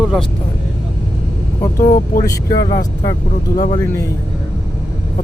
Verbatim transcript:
রাস্তা, কত পরিষ্কার রাস্তা, কোনো ধুলাবালি নেই।